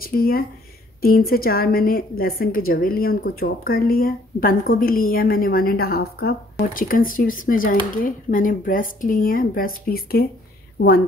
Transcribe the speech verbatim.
लिया, तीन से चार मैंने लहसुन के जवे लिए, उनको चॉप कर लिया। बंद गोभी लिया मैंने वन एंड हाफ कप। और चिकन स्ट्रिप्स में जाएंगे, मैंने ब्रेस्ट लिए हैं, ब्रेस्ट पीस के वन